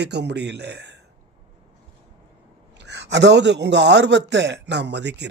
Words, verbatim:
கேட்க முடியல. அதாவது உங்க ஆர்வத்தை நான் மதிக்கிறேன்.